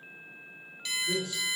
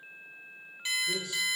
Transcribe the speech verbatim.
This